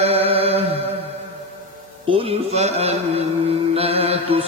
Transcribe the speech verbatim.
قل فأنى